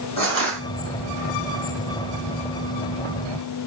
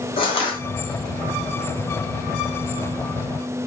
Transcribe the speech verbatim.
(no speech)